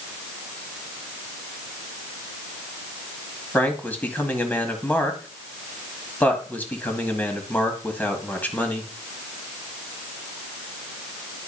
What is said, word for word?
Frank was becoming a man of mark, but was becoming a man of mark without much money.